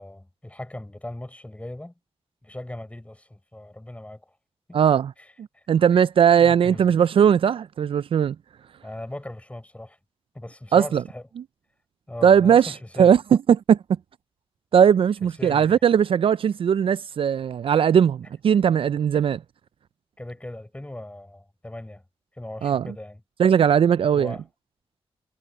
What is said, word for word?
الحكم بتاع الماتش اللي جاي ده بيشجع مدريد اصلا، فربنا معاكم. اه انت مست يعني انت مش برشلوني صح؟ انت مش برشلوني انا بكره برشلونه بصراحه، بس بصراحه اصلا. تستحق. اه طيب انا اصلا ماشي. تشيلساوي. طيب مفيش مشكله، على تشيلساوي فكره اللي بيشجعوا تشيلسي دول ناس آه، على قديمهم، اكيد انت من قديم من زمان. كده كده ألفين وثمانية ألفين وعشرة اه كده يعني. شكلك على قديمك قوي هو يعني.